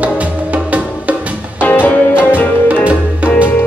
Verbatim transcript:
(no speech)